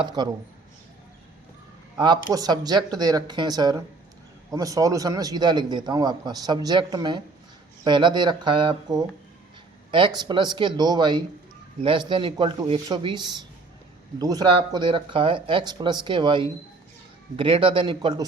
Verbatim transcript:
बात करो, आपको सब्जेक्ट दे रखे हैं सर, और मैं सॉल्यूशन में सीधा लिख देता हूँ। आपका सब्जेक्ट में पहला दे रखा है आपको x प्लस के दो Y less than equal to एक सौ बीस। दूसरा आपको दे रखा है x प्लस के Y greater than equal to